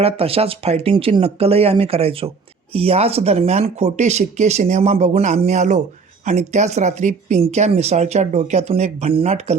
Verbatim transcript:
तशाच फायटिंगची नक्कलही आम्ही करायचो. याच दरम्यान खोटे शिक्के सिनेमा बघून आम्ही आलो आणि त्याच रात्री पिंक्या मिसाळच्या डोक्यातून एक भन्नाट कल्पना